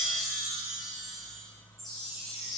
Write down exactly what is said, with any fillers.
(no speech)